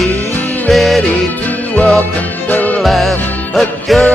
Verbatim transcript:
Be ready to welcome the lamb, a girl.